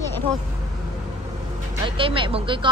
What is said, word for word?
Nhẹ thôi. Đấy, cây mẹ bồng cây con.